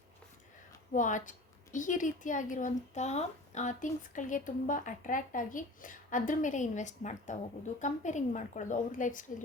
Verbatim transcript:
watch ಈ ರೀತಿಯಾಗಿರುವಂಥ ಥಿಂಗ್ಸ್ಗಳಿಗೆ ತುಂಬ attract ಆಗಿ ಅದ್ರ ಮೇಲೆ ಇನ್ವೆಸ್ಟ್ ಮಾಡ್ತಾ ಹೋಗೋದು, ಕಂಪೇರಿಂಗ್ ಮಾಡ್ಕೊಳ್ಳೋದು, ಅವ್ರ ಲೈಫ್ ಸ್ಟೈಲ್